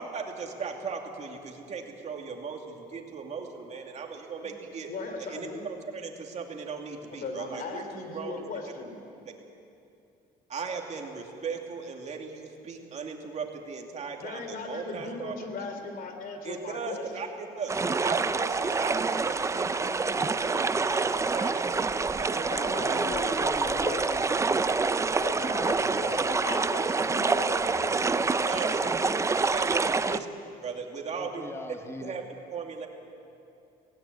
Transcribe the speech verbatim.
I'm about to just stop talking to you because you can't control your emotions. You get too emotional, man, and I'm you're gonna make me get, and then you're gonna turn into something that don't need to be, bro. Like you're too grown. I have been respectful and letting you speak uninterrupted the entire time. The moment I start, you asking my answer. It does. I get the. Brother, with all due respect, you have to formulate.